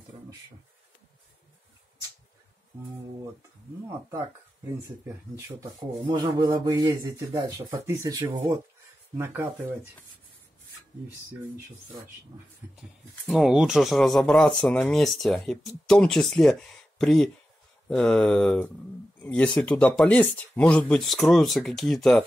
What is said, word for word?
Странно, что. Вот. Ну, а так, в принципе, ничего такого. Можно было бы ездить и дальше, по тысяче в год накатывать. И все, ничего страшного. Ну, лучше же разобраться на месте. И в том числе, при, э, если туда полезть, может быть, вскроются какие-то